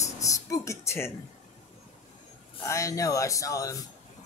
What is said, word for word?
Spooky ten. I know, I saw him.